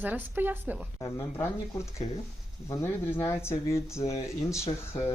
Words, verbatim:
Зараз пояснимо. Мембранні куртки, вони відрізняються від інших